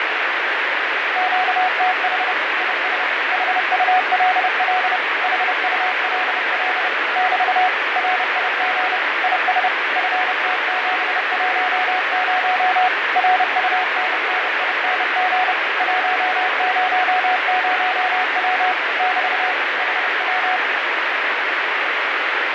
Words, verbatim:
(no speech)